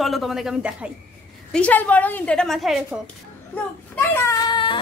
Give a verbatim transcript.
চলো তোমাদেরকে আমি দেখাই, বিশাল বড় কিন্তু, এটা মাথায় রেখো।